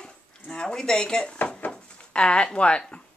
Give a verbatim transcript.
Now we bake it. At what?